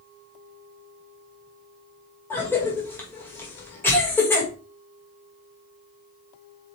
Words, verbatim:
(no speech)